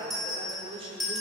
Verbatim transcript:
that resolution